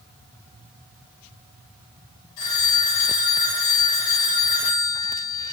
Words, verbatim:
(no speech)